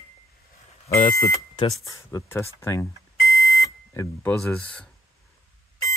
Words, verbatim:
Oh, that's the test, the test thing. It buzzes.